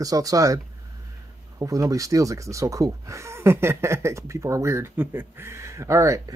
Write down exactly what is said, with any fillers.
this outside. Hopefully nobody steals it because it's so cool. People are weird. All right.